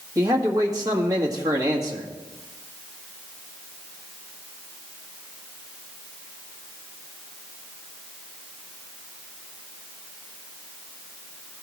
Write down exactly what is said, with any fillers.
He had to wait some minutes for an answer.